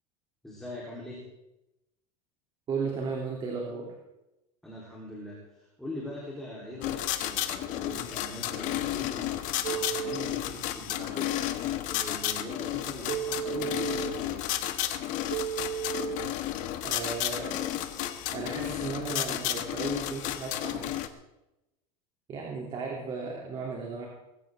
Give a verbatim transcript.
ازيك عامل ايه؟ كله تمام، وانت ايه الاخبار؟ انا الحمد لله. قول لي بقى كده، ايه رأيك في لو انت مثلا عايز تعمل البيت بتاعك وايه رأيك مثلا الاصح او الامثل ليك؟ آه انا حاسس ان انا في طريق البيت بتاعتي. يعني انت عارف بقى نوع من انواع